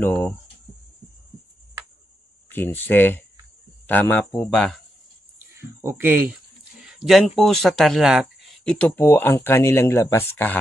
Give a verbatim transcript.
No, fifteen. Tama po ba? Okay. Diyan po sa Tarlac, ito po ang kanilang labas kahapon.